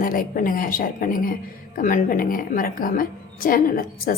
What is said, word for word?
Like பண்ணுங்கள், share பண்ணுங்கள், comment பண்ணுங்கள். மறக்காமல் சேனலை சப்ஸ்கிரைப்